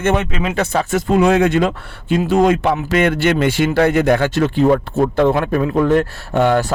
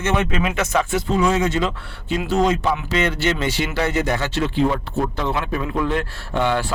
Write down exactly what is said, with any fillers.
ভাই পেমেন্টটা সাকসেসফুল হয়ে গেছিলো, কিন্তু ওই পাম্পের যে মেশিনটায় যে দেখাচ্ছিলো কিউআর কোডটা, ওখানে পেমেন্ট করলে